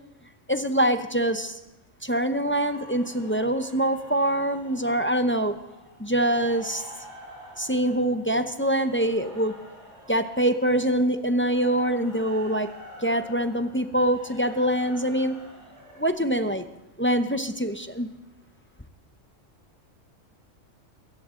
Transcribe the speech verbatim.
Is it like just turning land into little small farms, or I don't know, just seeing who gets the land? They will get papers in a, in a yard, and they'll like get random people to get the lands. I mean, what do you mean like land restitution?